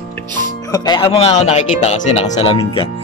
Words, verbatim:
Kaya mo nga ako nakikita kasi nakasalamin ka.